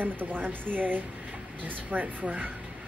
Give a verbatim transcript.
I'm at the Y M C A. Just went for